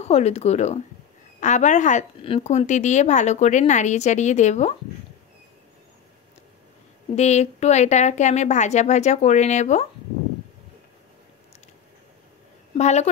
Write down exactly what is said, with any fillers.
হলুদ গুঁড়ো। আবার হাত খুন্তি দিয়ে ভালো করে নাড়িয়ে চাড়িয়ে দেব। দিয়ে একটু এটাকে আমি ভাজা ভাজা করে নেব। ভালো